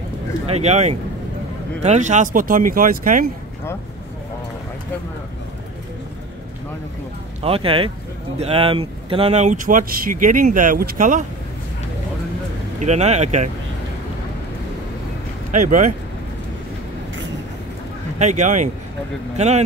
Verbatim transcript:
How you going? Can I just ask what time you guys came? Huh? Uh, I came at nine o'clock. Okay. Um, can I know which watch you're getting? The which color? I don't know. You don't know? Okay. Hey, bro. How you going? I didn't know. Can I